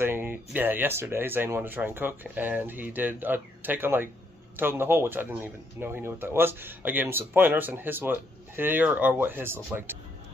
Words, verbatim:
Zane, yeah, yesterday Zane wanted to try and cook, and he did a take on like Toad in the Hole, which I didn't even know he knew what that was. I gave him some pointers, and his what here are what his looked like.